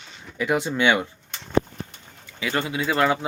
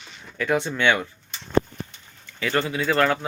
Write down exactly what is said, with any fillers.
এটা হচ্ছে মেয়র, এটাও কিন্তু নিতে পারেন আপনার